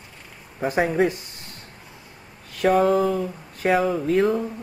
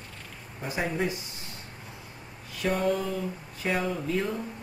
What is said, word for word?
Bahasa Inggris shall, shall, will